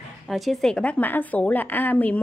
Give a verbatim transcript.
uh, chia sẻ các bác mã số là A mười một